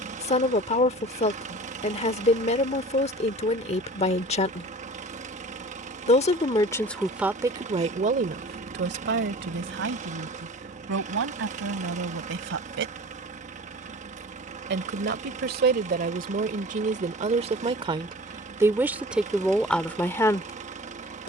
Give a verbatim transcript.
son of a powerful falcon, and has been metamorphosed into an ape by enchantment. Those of the merchants who thought they could write well enough to aspire to this high dignity wrote one after another what they thought fit, and could not be persuaded that I was more ingenious than others of my kind. They wished to take the roll out of my hand.